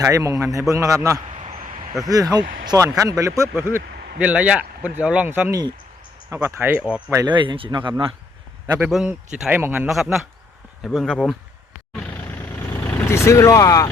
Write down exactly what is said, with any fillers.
ใช้มองหันให้เบิ้งนะครับเนาะก็คือเขาซ้อนขั้นไปเลยปุ๊บก็คือเว้นระยะเพิ่นจะเอาล่องซ้ำนี่เขาก็ไถออกไปเลยอย่างสิเนาะครับเนาะแล้วไปเบิ้งสิไถมองหันเนาะครับเนาะให้เบิ้งครับผมที่ซื้อล้อ